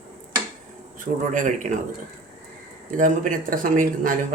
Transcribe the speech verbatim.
ചൂടോടെ കഴിക്കണം അത്. ഇതാകുമ്പോൾ പിന്നെ എത്ര സമയം ഇരുന്നാലും